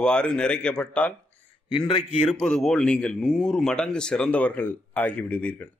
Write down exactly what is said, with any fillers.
அவ்வாறு நிறைக்கப்பட்டால் இன்றைக்கு இருப்பது போல் நீங்கள் நூறு மடங்கு சிறந்தவர்கள் ஆகிவிடுவீர்கள்.